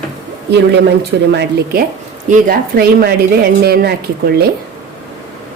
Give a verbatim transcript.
ಈರುಳ್ಳಿ ಮಂಚೂರಿ ಮಾಡಲಿಕ್ಕೆ. ಈಗ ಫ್ರೈ ಮಾಡಿದ ಎಣ್ಣೆಯನ್ನು ಹಾಕಿಕೊಳ್ಳಿ.